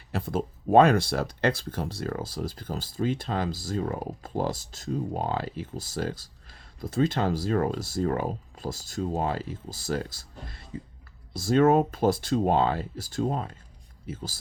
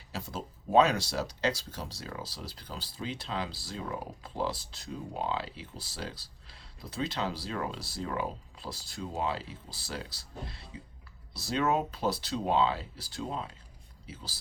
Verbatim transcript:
And for the y-intercept, x becomes zero. So this becomes three times zero plus two y equals six. So three times zero is zero plus two y equals six. zero plus two y is two y equals six.